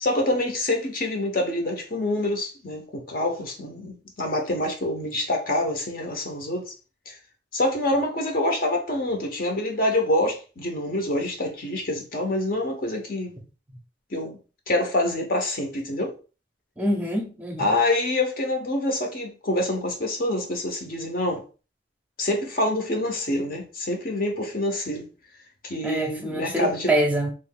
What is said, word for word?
Só que eu também sempre tive muita habilidade com números, né, com cálculos, com a matemática eu me destacava assim em relação aos outros. Só que não era uma coisa que eu gostava tanto. Eu tinha habilidade, eu gosto de números, gosto de estatísticas e tal, mas não é uma coisa que eu quero fazer para sempre, entendeu? Uhum, uhum. Aí eu fiquei na dúvida, só que conversando com as pessoas, as pessoas se dizem, não, sempre falam do financeiro, né? Sempre vem pro financeiro. Que É, o financeiro mercado de pesa.